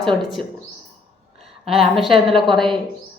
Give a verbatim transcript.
ചോദിച്ചു. അങ്ങനെ അമിഷ ഇന്നലെ കുറേ